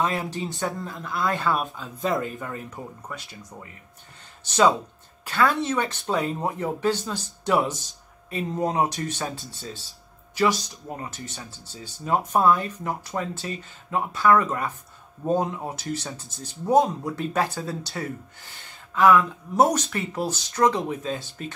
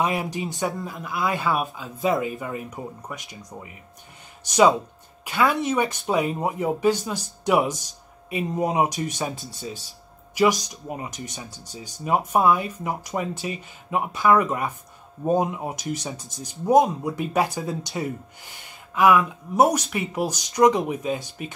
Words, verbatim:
I am Dean Seddon, and I have a very, very important question for you. So, can you explain what your business does in one or two sentences? Just one or two sentences. Not five, not twenty, not a paragraph. One or two sentences. One would be better than two. And most people struggle with this because